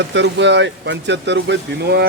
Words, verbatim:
सत्तर रुपये पंच्याहत्तर रुपये तीन